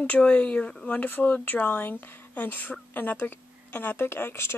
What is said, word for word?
Enjoy your wonderful drawing and, and epic and epic extra